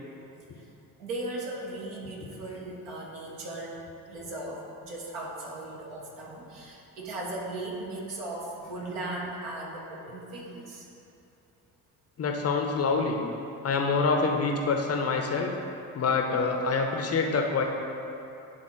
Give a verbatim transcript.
There's a really beautiful uh, nature reserve just outside of town. It has a great mix of woodland and open fields. That sounds lovely. I am more of a beach person myself, but uh, I appreciate the quiet.